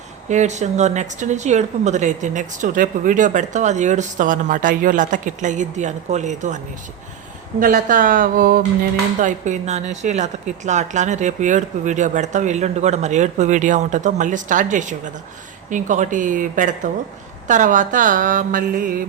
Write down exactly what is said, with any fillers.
ఏడ్చి ఇంకో నెక్స్ట్ నుంచి ఏడుపు మొదలైతే నెక్స్ట్ రేపు వీడియో పెడతావు అది ఏడుస్తావు అనమాట. అయ్యో లతకి ఇట్లా అయ్యిద్ది అనుకోలేదు అనేసి. ఇంకా లత ఓ నేనేందో అయిపోయిందా అనేసి లతకి ఇట్లా అట్లానే రేపు ఏడుపు వీడియో పెడతావు, ఎల్లుండి కూడా మరి ఏడుపు వీడియో ఉంటుందో మళ్ళీ స్టార్ట్ చేసావు కదా ఇంకొకటి పెడతావు. తర్వాత మళ్ళీ